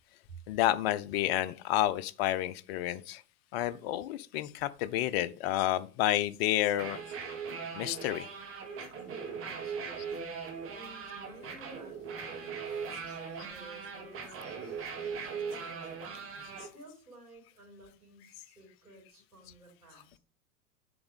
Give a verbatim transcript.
That must be an awe-inspiring experience. I've always been captivated uh, by their mystery. It feels like unlocking secrets from the past.